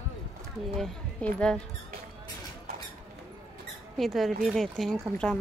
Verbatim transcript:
ये इधर इधर भी रहते हैं कमरा।